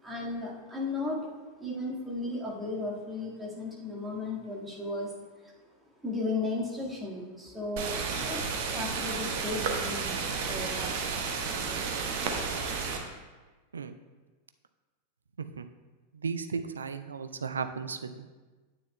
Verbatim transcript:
and I'm not even fully aware or fully present in the moment when she was giving the instruction. So it started with this stage. Hmm. These things I also happens with me.